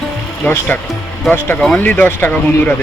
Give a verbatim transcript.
দশ টাকা দশ টাকা অনলি দশ টাকা বন্ধুরা।